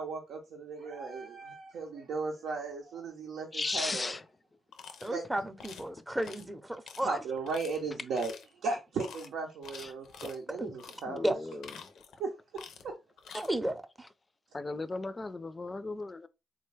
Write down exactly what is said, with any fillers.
I walk up to the nigga and he'll be doing something. As soon as he left his head up. Those type of people is crazy for fuck. Right in his neck. Got to take his breath away real quick. That is just childish. Give me that. I gotta live by my cousin before I go burn.